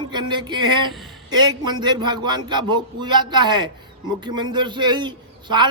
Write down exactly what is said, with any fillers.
करने के हैं। एक मंदिर भगवान का भोग पूजा का है, मुख्य मंदिर से ही सारे